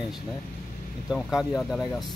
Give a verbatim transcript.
Né? Então cabe à delegacia